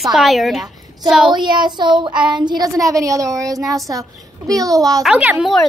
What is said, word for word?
expired. Yeah. So, so yeah, so and he doesn't have any other Oreos now, so it'll be a little while. I'll get more.